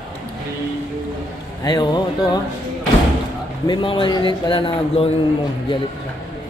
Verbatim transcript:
Ay, oo, ito oh. May mga maliliit pala na glowing mo jellyfish.